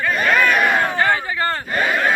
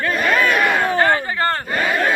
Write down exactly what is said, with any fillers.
Jai Jagan